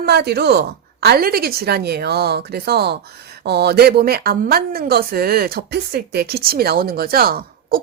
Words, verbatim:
한마디로 알레르기 질환이에요. 그래서 어, 내 몸에 안 맞는 것을 접했을 때 기침이 나오는 거죠.